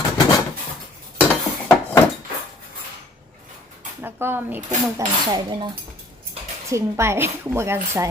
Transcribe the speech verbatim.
แล้วก็มีคู่มือการใช้ด้วยนะทิ้งไปคู่มือการใช้